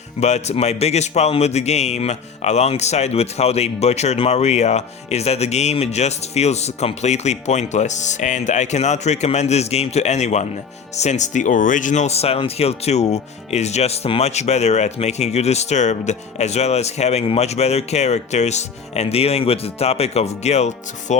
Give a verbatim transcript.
But my biggest problem with the game, alongside with how they butchered Maria, is that the game just feels completely pointless. And I cannot recommend this game to anyone, since the original Silent Hill two is just much better at making you disturbed, as well as having much better characters and dealing with the topic of guilt, flaws,